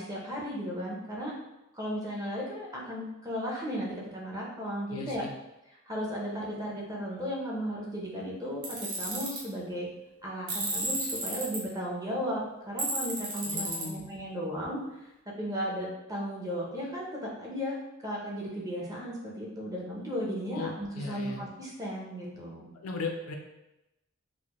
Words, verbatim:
setiap hari gitu kan. Karena kalau misalnya nggak lari kan akan kelelahan ya nanti ketika maraton. Jadi Iya kayak sih. harus ada target-target tertentu yang kamu harus jadikan itu target kamu sebagai alasan kamu supaya lebih bertanggung jawab. Karena kalau misalnya kamu cuma Oh. pengen-pengen doang, tapi nggak ada tanggung jawabnya kan tetap aja Kak, akan jadi kebiasaan seperti itu dan kamu juga jadinya Iya akan iya susah untuk iya. konsisten gitu. Nah, bener bener